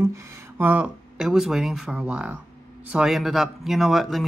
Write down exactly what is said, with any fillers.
Well, it was waiting for a while. So I ended up, you know what, let me